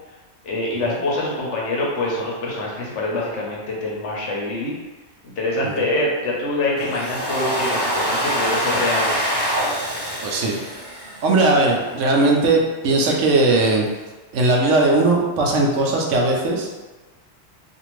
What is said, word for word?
Eh, y la esposa de su compañero, pues son los personajes principales básicamente de Marsha y Lily. Interesante Ujú. ver, ya tú de ahí te imaginas todo lo que los personajes deben ser reales. Pues sí. Hombre, a ver, realmente piensa que en la vida de uno pasan cosas que a veces